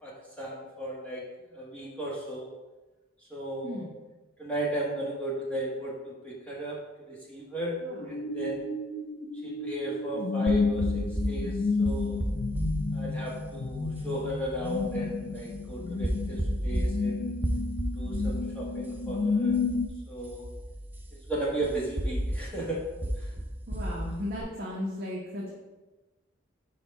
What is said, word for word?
Pakistan for like a week or so. So tonight I'm going to go to the airport to pick her up to receive her, and then she'll be here for five or six days. So I'll have to show her around and like go to relatives' place and do some shopping for her. So it's gonna be a busy week. Wow, that sounds like such